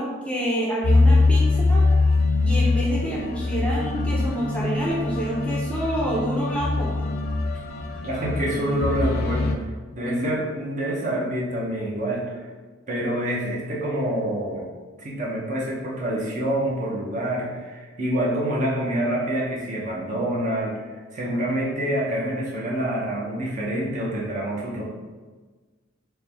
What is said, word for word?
que había una pizza y en vez de que le pusieran queso mozzarella, le pusieron queso duro blanco. Ah, queso duro blanco, bueno, debe ser, debe saber bien también igual, pero es este como, sí, también puede ser por tradición, por lugar, igual como es la comida rápida que si es McDonald's, seguramente acá en Venezuela la harán diferente o tendrán otro